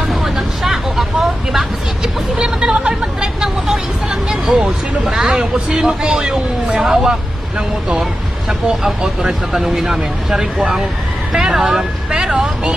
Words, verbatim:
Ako lang siya o ako, di ba? Kasi imposible man dalawa kami mag-drive ng motor, isa lang yan. Oo, oh, sino ba? Diba? Ngayon, kung sino okay. po yung may so, hawak ng motor, siya po ang authorized na tanungin namin. Siya rin po ang... Pero, pero,